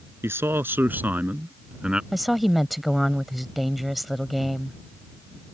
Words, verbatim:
He saw Sir Simon, and I saw he meant to go on with his dangerous little game.